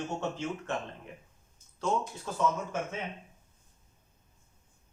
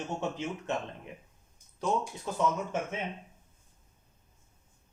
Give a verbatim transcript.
को कंप्यूट कर लेंगे। तो इसको सॉल्व आउट करते हैं।